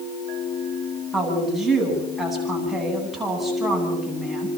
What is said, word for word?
How old is you? asked Pompey of a tall, strong-looking man.